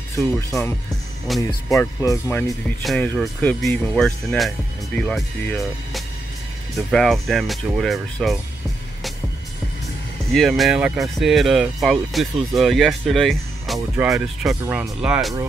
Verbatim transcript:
two or something. One of these spark plugs might need to be changed, or it could be even worse than that and be like the uh, the valve damage or whatever. So yeah, man, like I said, uh, if, I, if this was uh, yesterday, I would drive this truck around the lot real